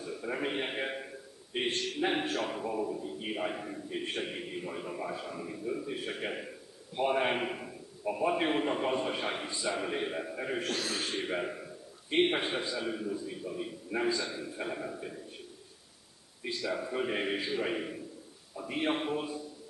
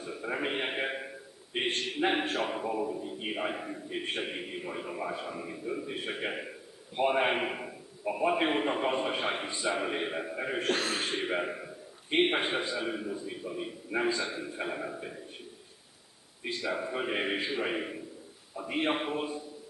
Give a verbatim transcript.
reményeket, és nem csak valódi iránytűként segíti majd a vásárlói döntéseket, hanem a patrióta gazdasági szemlélet erősítésével képes lesz előmozdítani nemzetünk felemelkedését. Tisztelt Hölgyeim és Uraim! A díjakhoz